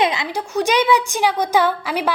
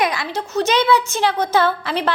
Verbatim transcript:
আমি তো খুঁজেই পাচ্ছি না কোথাও। আমি